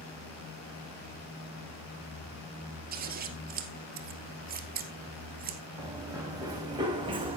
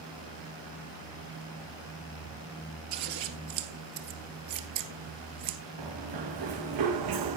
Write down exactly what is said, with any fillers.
(no speech)